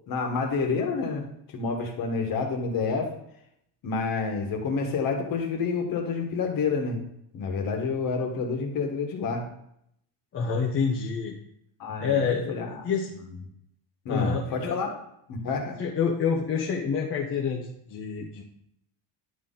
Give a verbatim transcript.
na madeireira, né? De móveis planejados, M D F. Mas eu comecei lá e depois virei operador de empilhadeira, né? Na verdade, eu era operador de empilhadeira de lá. Aham, entendi. Aí eu falei, É, e ah, esse, não, aham, pode então, falar. eu, eu, eu cheguei, minha carteira de, de,